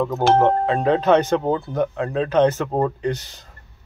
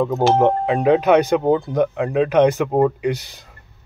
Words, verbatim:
Talk about the under thigh support. The under thigh support is